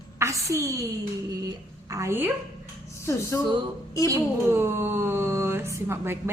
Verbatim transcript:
ASI, air susu, susu ibu. ibu. Simak baik-baik.